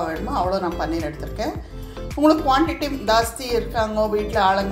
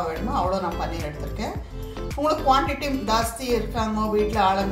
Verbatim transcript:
வேணுமோ அவ்வளோ நான் பன்னீர் எடுத்திருக்கேன். உங்களுக்கு குவான்டிட்டி ஜாஸ்தி இருக்காங்க வீட்டில் ஆளுங்க